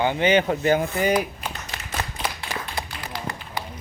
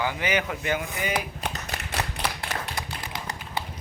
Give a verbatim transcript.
Kami, hot biyang te.